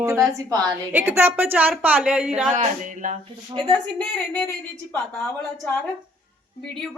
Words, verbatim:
ਇੱਕ ਤਾਂ ਅਸੀਂ ਪਾ ਲਿਆ, ਇੱਕ ਤਾਂ ਆਪਾਂ ਚਾਰ ਪਾ ਲਿਆ ਜੀ ਰਾਤ। ਇਹਦਾ ਅਸੀਂ ਨੇਰੇ ਨੇਰੇ ਜਿਹੇ ਚ ਪਾਤਾ ਵਾਲਾ ਚਾਰ ਵੀਡੀਓ